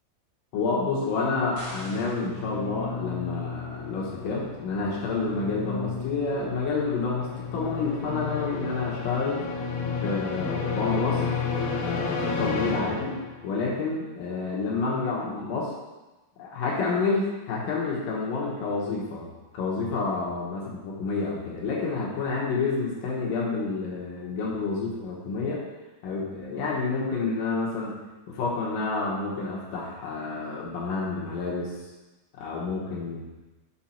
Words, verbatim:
هو بص، هو انا انا ناوي ان شاء الله لما لو سافرت ان انا هشتغل بالمجال دراستي، مجال دراستي التمريض، فانا ناوي ان انا اشتغل في بره مصر آه، في التمريض عادي. ولكن آه، لما ارجع مصر هكمل هكمل كممرض كوظيفه كوظيفه مثلا حكوميه او كده، لكن هكون عندي بيزنس تاني جنب ال- جنب الوظيفه الحكوميه. يعني ممكن ان انا مثلا بفكر ان انا ممكن افتح آه، براند ملابس، او ممكن